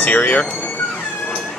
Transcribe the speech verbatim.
Interior.